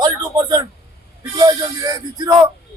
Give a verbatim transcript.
forty two percent declaration ఇచ్చినా